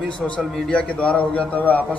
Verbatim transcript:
भी social media के द्वारा हो गया था, वह आपस